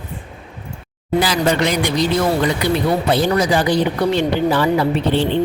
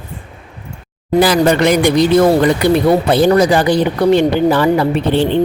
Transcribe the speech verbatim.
நண்பர்களே, இந்த வீடியோ உங்களுக்கு மிகவும் பயனுள்ளதாக இருக்கும் என்று நான் நம்புகிறேன்.